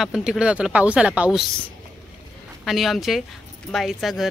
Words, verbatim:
आपण तिकडे जातो, पाऊस आला पाऊस. आणि आमचे बाईचा घर